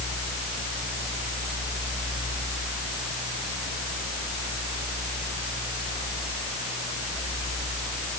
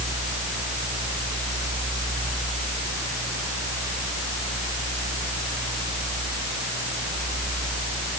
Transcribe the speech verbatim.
(no speech)